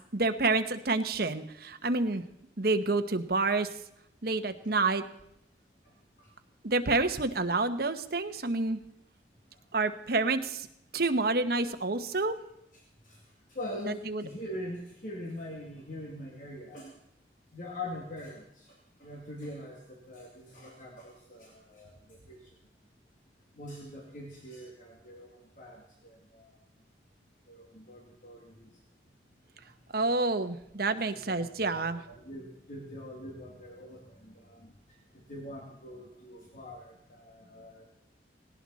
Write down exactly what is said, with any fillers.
their parents' attention. I mean, they go to bars late at night. Their parents would allow those things? I mean, are parents too modernized also Well, that they would? here in here in my here in my area, there are no parents. You have to realize that uh, this is a campus uh, location. Most of the kids here have their own flats and uh, their own dormitories. Oh, that makes sense. Yeah. Yeah, live, they, they all live on their own, and um, if they want to go to a bar, uh,